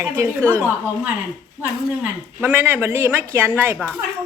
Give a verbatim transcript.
จึงคือบอกผมว่านั่นว่ามึงนึงนั่นมันไม่ได้บัลลี่มาเขียนไว้ป่ะ